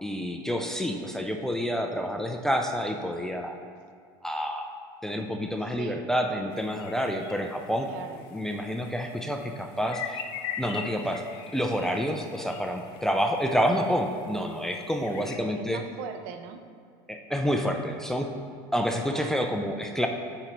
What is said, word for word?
Y yo sí, o sea, yo podía trabajar desde casa y podía ah, tener un poquito más de Sí, libertad en temas de horario, pero en Japón claro. me imagino que has escuchado que capaz, no, no que capaz, los horarios, o sea, para trabajo, el trabajo en Japón, no, no, es como Más básicamente, fuerte, ¿no? eh, es muy fuerte, son, aunque se escuche feo, como esclavos.